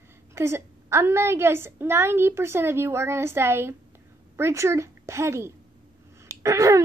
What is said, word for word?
Because I'm going to guess ninety percent of you are going to say Richard Petty.